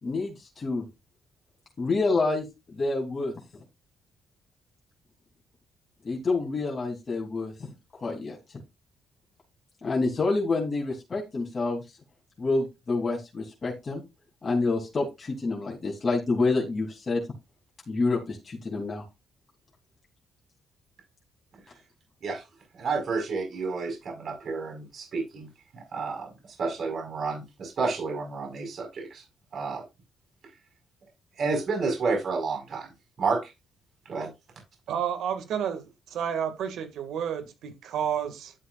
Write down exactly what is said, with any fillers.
needs to realize their worth. They don't realize their worth quite yet. And it's only when they respect themselves will the West respect them, and they'll stop treating them like this, like the way that you've said Europe is treating them now. Yeah, and I appreciate you always coming up here and speaking, um, especially when we're on, especially when we're on these subjects. Uh, and it's been this way for a long time. Mark, go ahead. Uh, I was going to say I appreciate your words, because